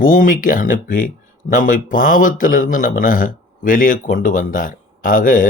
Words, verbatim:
பூமிக்கு அனுப்பி நம்மை பாவத்திலிருந்து நம்ம வெளியே கொண்டு வந்தார். ஆக